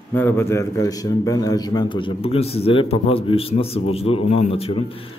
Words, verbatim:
Merhaba değerli kardeşlerim, ben Ercüment Hoca. Bugün sizlere papaz büyüsü nasıl bozulur onu anlatıyorum.